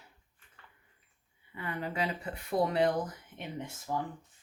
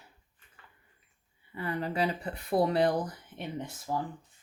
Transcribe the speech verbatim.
And I'm going to put four mil in this one.